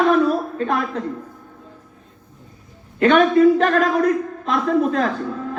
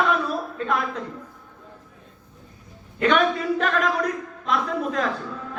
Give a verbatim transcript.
লাগানো এটা আরেকটা জিনিস। এখানে তিনটা ক্যাটাগরির পার্সন বসে আছে।